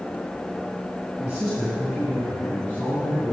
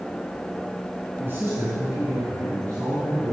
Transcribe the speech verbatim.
insisted that he look at him as long